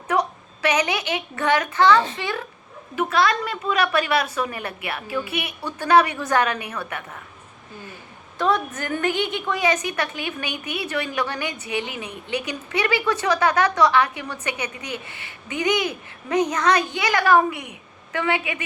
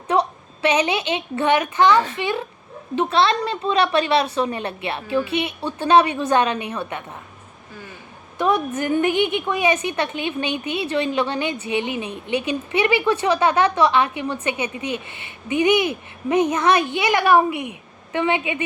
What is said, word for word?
तो पहले एक घर था, फिर दुकान में पूरा परिवार सोने लग गया क्योंकि उतना भी गुजारा नहीं होता था। तो जिंदगी की कोई ऐसी तकलीफ नहीं थी जो इन लोगों ने झेली नहीं, लेकिन फिर भी कुछ होता था तो आके मुझसे कहती थी, दीदी मैं यहाँ ये लगाऊंगी, तो मैं कहती